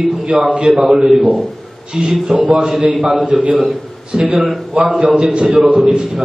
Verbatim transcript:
국제와 함께 막을 내리고 지식 정보화 시대의 빠른 전개는 세계를 왕 경쟁 체제로 돌입시키며